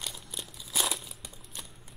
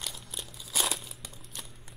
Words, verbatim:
(no speech)